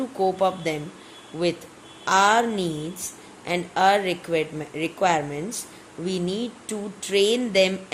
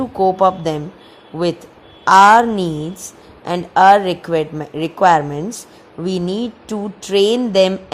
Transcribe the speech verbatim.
to cope up them with our needs and our requirements, we need to train them